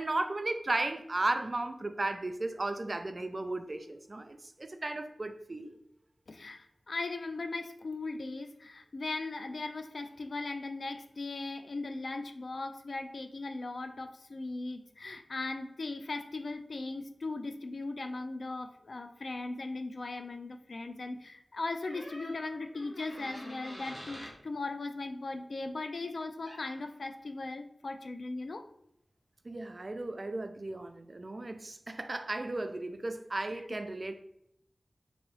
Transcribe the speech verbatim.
Not only trying our mom prepared dishes, also the other neighborhood dishes. No, it's it's a kind of good feel. I remember my school days when there was festival and the next day in the lunch box we are taking a lot of sweets and the festival things to distribute among the uh, friends and enjoy among the friends and also distribute among the teachers as well that to, tomorrow was my birthday. Birthday is also a kind of festival for children, you know. Yeah, I do. I do agree on it. You know, it's I do agree because I can relate